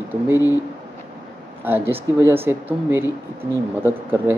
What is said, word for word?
तो मेरी जिसकी वजह से तुम मेरी इतनी मदद कर रहे